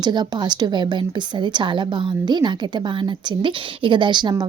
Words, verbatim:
మంచిగా positive vibe అనిపిస్తుంది. చాలా బాగుంది, నాకైతే బాగా నచ్చింది. ఇక దర్శనం